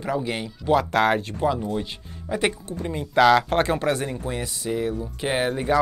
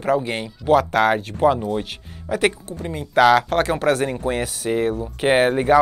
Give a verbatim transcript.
para alguém, boa tarde, boa noite, vai ter que cumprimentar, falar que é um prazer em conhecê-lo, que é legal